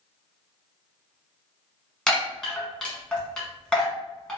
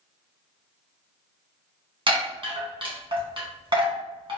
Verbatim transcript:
(no speech)